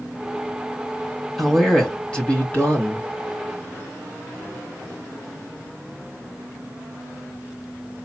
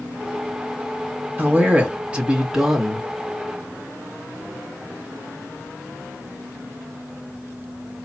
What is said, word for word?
How were it to be done?